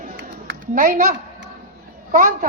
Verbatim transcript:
नहीं ना, कौन था?